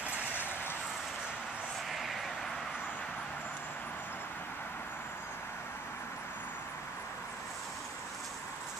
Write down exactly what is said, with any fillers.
(no speech)